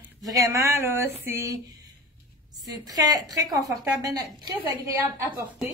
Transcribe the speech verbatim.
Vraiment, là, c'est... C'est très, très confortable, très agréable à porter.